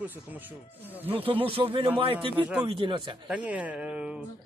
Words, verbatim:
Тому що... Ну тому що ви не маєте відповіді на це. Та ні,